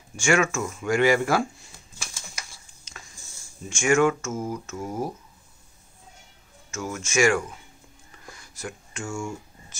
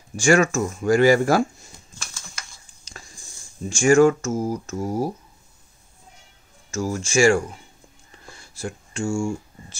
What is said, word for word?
zero two, where we have gone? zero two two two zero. So two